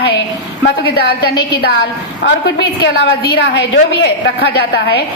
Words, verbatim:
है, मसूर की दाल, चने की दाल और कुछ भी इसके अलावा जीरा है, जो भी है रखा जाता है।